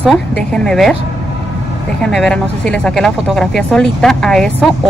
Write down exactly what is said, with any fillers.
Déjenme ver. Déjenme ver, no sé si le saqué la fotografía solita a eso o